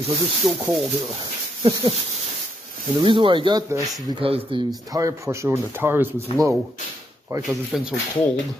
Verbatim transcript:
because it's still cold here. And the reason why I got this is because the tire pressure when the tires was low, right? Because it's been so cold.